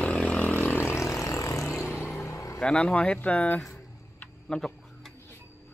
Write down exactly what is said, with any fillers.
Cả năm hoa hết uh, năm chục.